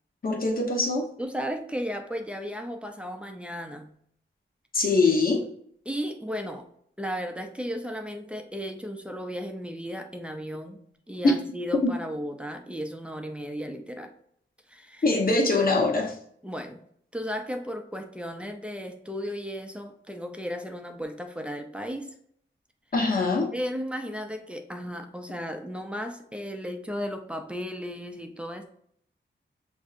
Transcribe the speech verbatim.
¿Por qué? ¿Qué pasó? Tú sabes que ya pues ya viajo pasado mañana. Sí. Y bueno, la verdad es que yo solamente he hecho un solo viaje en mi vida en avión y ha sido para Bogotá y es una hora y media literal. Y de hecho, una hora. Bueno, tú sabes que por cuestiones de estudio y eso tengo que ir a hacer una vuelta fuera del país. Ajá. Pero imagínate que, ajá, o sea, no más el hecho de los papeles y todo esto.